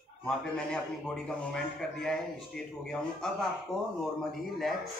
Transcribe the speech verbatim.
वहाँ पे मैंने अपनी बॉडी का मूवमेंट कर दिया है, स्ट्रेट हो गया हूँ। अब आपको नॉर्मली लेग्स